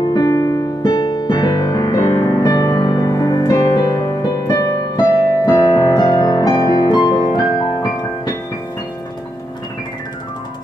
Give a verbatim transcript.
(no speech)